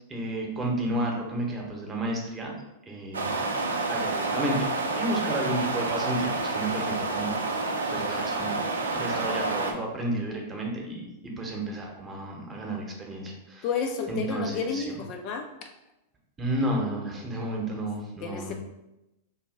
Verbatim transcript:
eh, continuar lo que me queda pues de la maestría eh, allá directamente y buscar algún tipo de pasatiempos que me permita como, pues ya sabes, como desarrollar lo, lo aprendido directamente y, y, pues empezar como a, a ganar experiencia. Tú eres soltero, no Entonces, tienes sí. hijos, ¿verdad? No, no, no, de momento no, Tienes no,